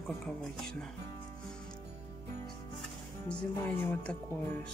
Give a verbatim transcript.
как обычно. Взяла я вот такой